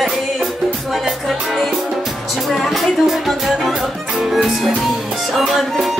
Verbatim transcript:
ولا كلم جناحي دون ما قربت وسوانيش أمر